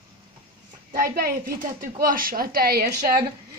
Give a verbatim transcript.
De hogy beépítettük lassan teljesen.